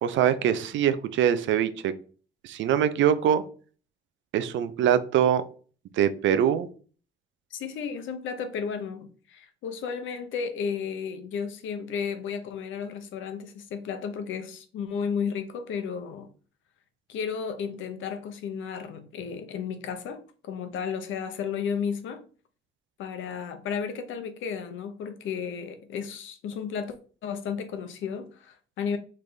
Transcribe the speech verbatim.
Vos sabés que sí escuché del ceviche. Si no me equivoco, es un plato de Perú. Sí, sí, es un plato peruano. Usualmente eh, yo siempre voy a comer a los restaurantes este plato porque es muy, muy rico, pero quiero intentar cocinar eh, en mi casa como tal, o sea, hacerlo yo misma para, para ver qué tal me queda, ¿no? Porque es, es un plato bastante conocido a nivel